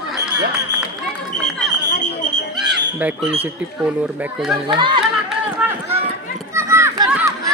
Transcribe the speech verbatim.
back position पोलवर back झालेला